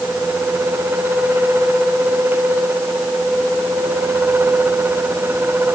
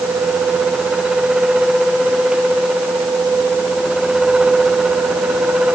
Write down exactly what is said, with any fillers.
(no speech)